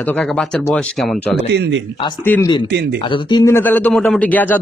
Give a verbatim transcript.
তো কাকা বাচ্চার বয়স কেমন চলে? তিন দিন। আজ তিন দিন তিন দিন আচ্ছা, তো তিন দিনে তাহলে তো মোটামুটি গেজা